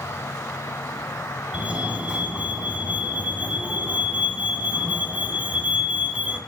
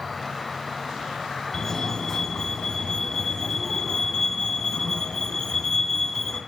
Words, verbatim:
(no speech)